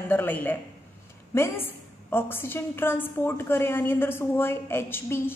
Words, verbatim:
અંદર લઈ લે મીન્સ ઓક્સિજન ટ્રાન્સપોર્ટ કરે આની અંદર શું હોય એચ બી